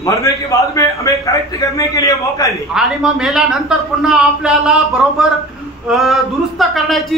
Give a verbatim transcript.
मरने के बाद में हमें करेक्ट करने के लिए मौका दे आणि मग मेल्यानंतर पुन्हा आपल्याला बरोबर दुरुस्त करण्याची